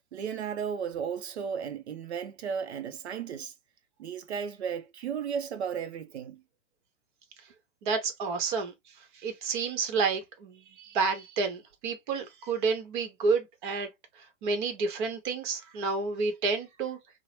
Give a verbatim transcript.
Leonardo was also an inventor and a scientist. These guys were curious about everything. That's awesome. It seems like back then people couldn't be good at many different things. Now we tend to